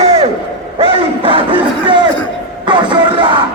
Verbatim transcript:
ওই